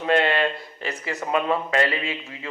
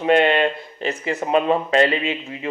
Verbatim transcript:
में इसके संबंध में हम पहले भी एक वीडियो